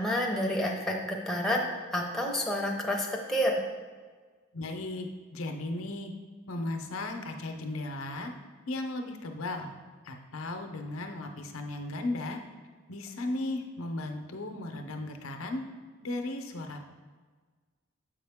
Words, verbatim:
Pertama, dari efek getaran atau suara keras petir. Baik, jadi nih, memasang kaca jendela yang lebih tebal atau dengan lapisan yang ganda bisa nih membantu meredam getaran dari suara